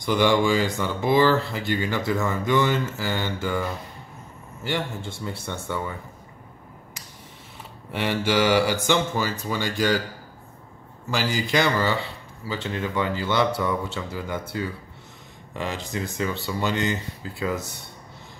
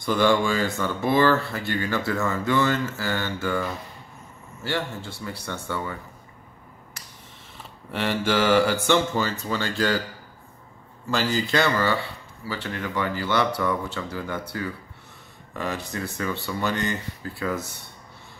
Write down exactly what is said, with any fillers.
So that way it's not a bore. I give you an update how I'm doing, and uh, yeah, it just makes sense that way. And uh, at some point when I get my new camera, which I need to buy a new laptop, which I'm doing that too. I uh, just need to save up some money because